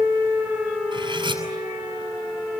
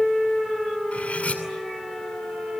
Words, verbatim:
(no speech)